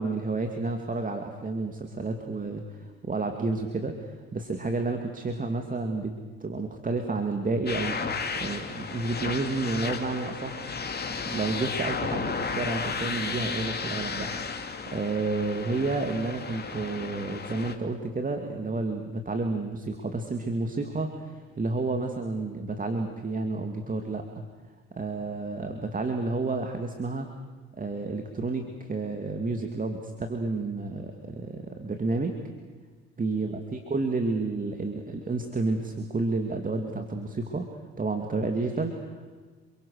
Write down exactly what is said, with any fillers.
من الهوايات ان انا اتفرج على افلام ومسلسلات و... والعب جيمز وكده. بس الحاجه اللي انا كنت شايفها مثلا بتبقى مختلفه عن الباقي او يعني مش بتميزني يعني لو بمعنى اصح لو جيت سالت حد اختار هتختار من دي هقول لك في الاغلب ده. آه، هي ان انا كنت آه، زي ما انت قلت كده اللي هو ال- بتعلم الموسيقى، بس مش الموسيقى اللي هو مثلا بتعلم بيانو او جيتار، لا. أه بتعلم اللي هو حاجة اسمها الكترونيك ميوزك، لو بتستخدم آه، برنامج بيبقى فيه كل الانسترومنتس وكل الادوات بتاعت الموسيقى، طبعا بطريقة ديجيتال.